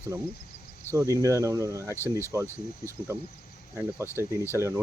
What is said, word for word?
So దీని మీద action తీసుకోవాల్సింది తీసుకుంటాము. అండ్ ఫస్ట్ అయితే ఇనిషియల్గా